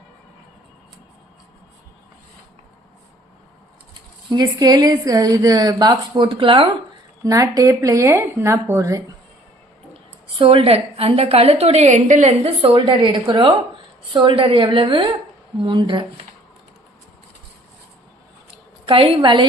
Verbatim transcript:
இங்கே ஸ்கேலு இது பாக்ஸ் போட்டுக்கலாம். நான் டேப்லயே நான் போடுறேன். ஷோல்டர் அந்த கழுத்துடைய எண்டில் இருந்து ஷோல்டர் எடுக்கிறோம். ஷோல்டர் எவ்வளவு? மூன்று. கை வளை